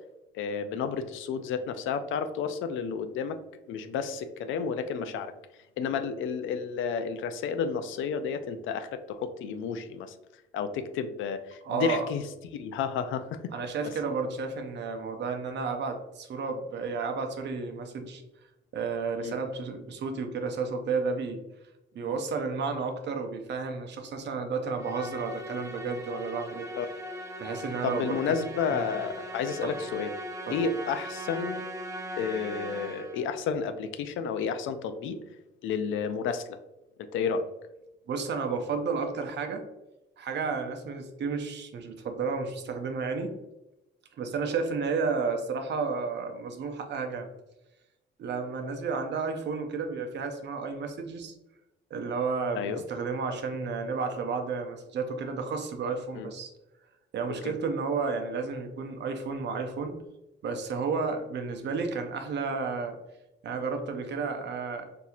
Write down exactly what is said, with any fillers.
آآ بنبرة الصوت ذات نفسها بتعرف توصّل للي قدّامك مش بس الكلام ولكن مشاعرك، إنّما ال ال ال الرسائل النصيّة ديّة أنت آخرك تحُط emoji مثلًا أو تكتب ضحك آه. هستيري ها، ها، ها أنا شايف كده بس. برضه، شايف إن موضوع إن أنا أبعت صورة ب يعني أبعت sorry message آآ رسالة إمم. بص بصوتي وكده رسالة صوتية ده بي بيوصّل المعنى أكتر وبيفهّم الشخص مثلًا أنا دلوقتي أنا باهزر والّا باتكلّم بجد والّا باعمل إيه، طب بحيث إن أنا طب لو بكتبت بالمناسبة إمم. عايز أسألك اتفضل، سؤال، اتفضل. إيه أحسن آآ إيه أحسن application أو إيه أحسن تطبيق للمراسلة، أنت إيه رأيك؟ بُص، أنا بافضّل أكتر حاجة، حاجة ناس ناس كتير مش مش بتفضّلها ومش بتستخدمها يعني، بس أنا شايف إن هي الصراحة مظلوم حقّها جامد. لمّا الناس بيبقى عندها iPhone وكده بيبقى في حاجة اسمها iMessages اللي هو أيوه. بنستخدمه عشان نبعت لبعض مسدجات وكده، ده خاص بالiPhone إمم. بس. هي مشكلته إن هو يعني لازم يكون iPhone مع iPhone، بس هو بالنسبة لي كان أحلى يعني أنا جرّبت قبل كده آآ